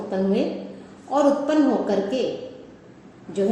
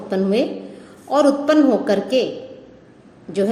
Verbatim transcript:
उत्पन्न हुए और उत्पन्न होकर के जो है